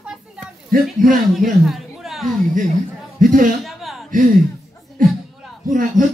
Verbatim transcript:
Murah, murah. Itu ya. Murah.